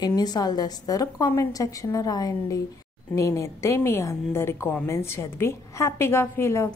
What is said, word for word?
ఎన్నిసార్లు తెస్తారో కామెంట్ సెక్షన్లో రాయండి. నేనైతే మీ అందరి కామెంట్స్ చదివి హ్యాపీగా ఫీల్ అవుతాను.